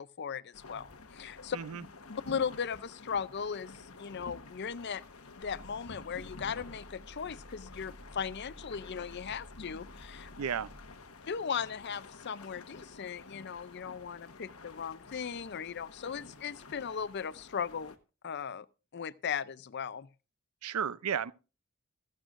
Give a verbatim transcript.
for it as well. So Mhm. a little bit of a struggle is, you know, you're in that that moment where you got to make a choice because you're financially, you know, you have to. Yeah. You want to have somewhere decent, you know, you don't want to pick the wrong thing or you don't. So it's it's been a little bit of struggle uh with that as well. Sure. Yeah.